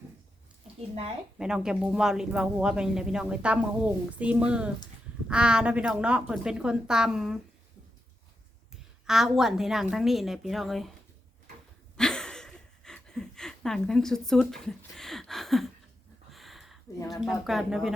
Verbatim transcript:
กินไหนแม่น้องแก้มบุ๋มว่าลิ้นว่าหัวไปนี่แหละพี่น้องเลยตำมะฮุ่งซีมืออาเนาะพี่น้องเนาะเพิ่นเป็นคนตำอาอ้วนที่นั่งทั้งนี้เลยพี่น้องเลยนั่งทั้งสุดๆทำกันนะพี่น้อง